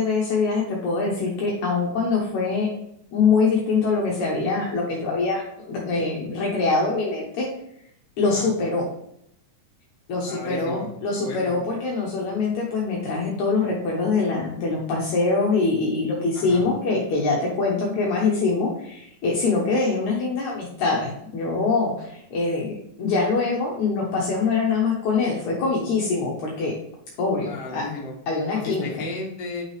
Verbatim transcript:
De ese viaje te puedo decir que aun cuando fue muy distinto a lo que se había, lo que yo había eh, recreado en mi mente, lo superó. Lo superó, lo superó porque no solamente pues me traje todos los recuerdos de, la, de los paseos y, y lo que hicimos, que, que ya te cuento qué más hicimos, eh, sino que dejé unas lindas amistades. Yo eh, ya luego los paseos no eran nada más con él, fue comiquísimo porque, obvio, claro, a, había una química. Gente,